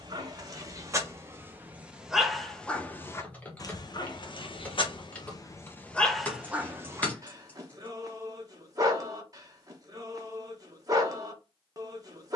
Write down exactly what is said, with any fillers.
(no speech)